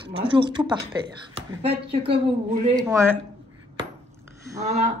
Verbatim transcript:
Ouais. Toujours tout par paire. Faites ce que vous voulez. Ouais. Voilà.